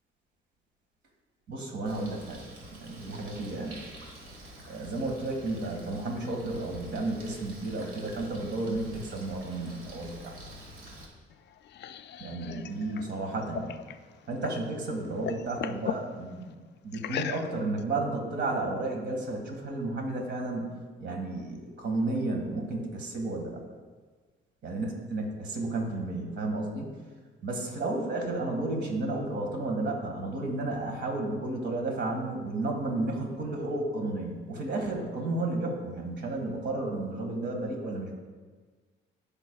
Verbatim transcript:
بُص، هو أنا هاقول لك حاجة، يعني دي حاجة فيّا أنا، آآ زي ما قُلت لك أنت كمحامي شاطر أو بتعمل اسم كبير أو كده، فأنت بتدوّر إن أنت تكسب معظم القواضي بتاعتك، يعني دي صراحةً يعني. فأنت عشان تكسب القواضي بتاعتك بقى بتميل أكتر إنك بعد ما تطّلع على أوراق الجلسة تشوف هل المحامي ده فعلًا يعني قانونيًا ممكن تكسّبه والّا لأ، يعني نسبة إنك تكسّبه كام في المِيّة، فاهم قصدي؟ بس في الأول وفي الآخر أنا دوري مش إن أنا أقول غلطان والّا لأ، أنا دوري إن أنا أحاول بكل طريقة أدافع عنه وإن أضمن إنه ياخد كل حقوقه القانونية، وفي الآخر القانون هو اللي بيحكم، يعني مش أنا اللي باقرر إن الراجل ده بريء والّا مش